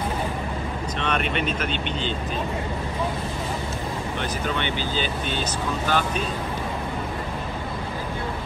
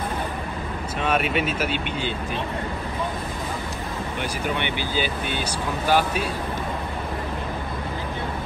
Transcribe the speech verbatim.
Siamo alla rivendita di biglietti, dove si trovano i biglietti scontati.